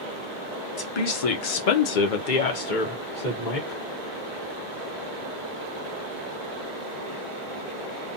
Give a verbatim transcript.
It's beastly expensive at the Astor, said Mike.